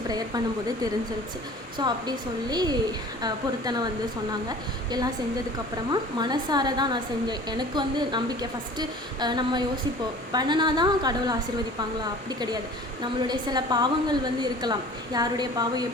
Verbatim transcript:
Prayer பண்ணும்போதே தெரிஞ்சிருச்சு. So அப்படி சொல்லி பொருத்தனை வந்து சொன்னாங்க. எல்லாம் செஞ்சதுக்கப்புறமா மனசார தான் நான் செஞ்சேன். எனக்கு வந்து நம்பிக்கை ஃபஸ்ட்டு நம்ம யோசிப்போம், பண்ணினா தான் கடவுளை ஆசீர்வதிப்பாங்களா? அப்படி கிடையாது. நம்மளுடைய சில பாவங்கள் வந்து இருக்கலாம். யாருடைய பாவம்